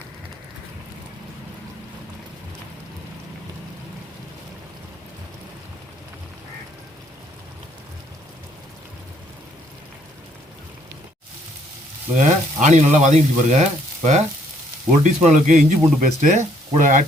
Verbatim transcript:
Onion நல்லா வதங்கிட்டு பாருங்க. இப்போ ஒரு டீஸ்பூன் அளவுக்கு இஞ்சி பூண்டு பேஸ்ட்டு கூட ஆட்